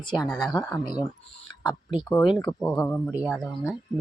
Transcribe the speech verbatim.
ஈஸியானதாக அமையும். அப்படி கோயிலுக்கு போக முடியாதவங்க